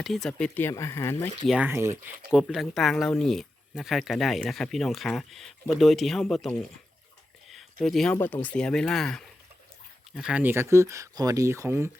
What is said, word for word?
ที่จะไปเตรียมอาหารมาเกียให้กบต่างๆเหล่านี้นะคะก็ได้นะคะพี่น้องคะโดยที่เฮาบ่ต้องโดยที่เฮาบ่ต้องเสียเวลานะคะนี่ก็คือข้อดีของ